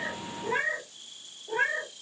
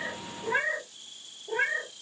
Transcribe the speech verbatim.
(no speech)